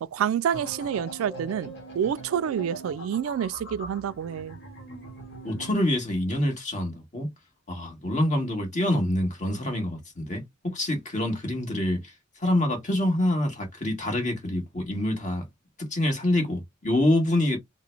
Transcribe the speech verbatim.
어, 광장의 신을 연출할 때는 오 초를 위해서 이 년을 쓰기도 한다고 해. 오 초를 위해서 이 년을 투자한다고? 아, 놀란 감독을 뛰어넘는 그런 사람인 것 같은데. 혹시 그런 그림들을 사람마다 표정 하나하나 다 그리 다르게 그리고 인물 다 특징을 살리고 요 분이